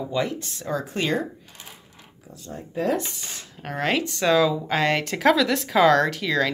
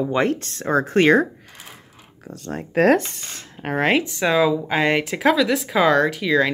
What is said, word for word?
white or clear. Goes like this. All right, so I to cover this card here, I